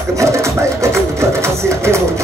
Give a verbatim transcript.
But